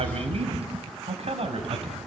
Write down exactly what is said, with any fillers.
I really? How can I repent?